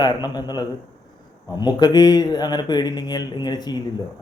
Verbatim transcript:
കാരണം എന്നുള്ളത്. മമ്മൂക്കയ്ക്ക് അങ്ങനെ പേടിയുണ്ടെങ്കിൽ ഇങ്ങനെ ചെയ്യില്ലല്ലോ.